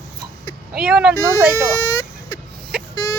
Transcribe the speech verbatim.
Ayun, nag-lose ito.